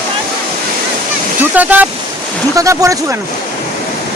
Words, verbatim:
জুতাটা জুতাটা পরেছো কেন?